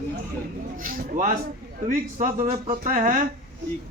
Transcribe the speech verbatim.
वास्तविक शब्द में प्रत्यय है